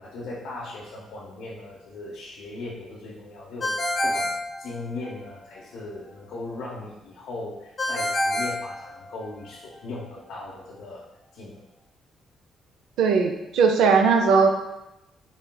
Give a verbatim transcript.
啊，就在大学生活里面呢，就是学业不是最重要，就这种经验呢，才是能够让你以后在职业发展能够有所用得到的这个技能。对，就虽然那时候